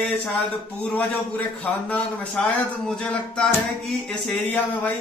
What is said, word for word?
शायद पूर्वजों पूरे खानदान में, शायद मुझे लगता है कि इस एरिया में भाई